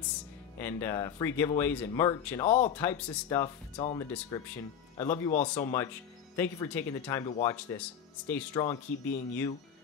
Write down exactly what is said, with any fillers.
and uh, free giveaways and merch and all types of stuff. It's all in the description. I love you all so much. Thank you for taking the time to watch this. Stay strong, keep being you.